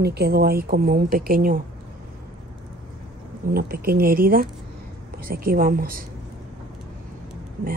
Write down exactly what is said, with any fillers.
Y quedó ahí como un pequeño, una pequeña herida. Pues aquí vamos.